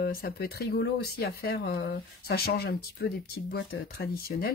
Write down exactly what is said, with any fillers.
ça peut être rigolo aussi à faire, euh, ça change un petit peu des petites boîtes traditionnelles.